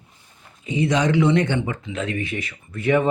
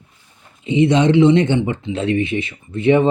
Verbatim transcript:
ఈ దారిలోనే కనపడుతుంది, అది విశేషం. విజయవాడ